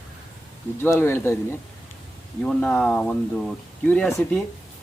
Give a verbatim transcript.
ನಿಜವಾಗ್ಲೂ ಹೇಳ್ತಾ ಇದ್ದೀನಿ, ಇವನ್ನ ಒಂದು ಕ್ಯೂರಿಯಾಸಿಟಿ